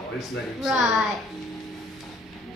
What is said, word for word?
Let's let him right.